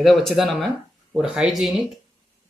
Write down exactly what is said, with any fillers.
இதை வச்சு தான் நம்ம ஒரு ஹைஜீனிக்